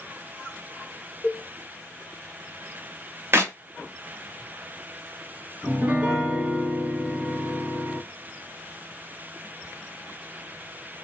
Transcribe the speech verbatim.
(no speech)